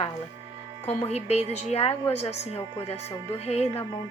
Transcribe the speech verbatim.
fala. Como ribeiros de águas, assim é o coração do rei na mão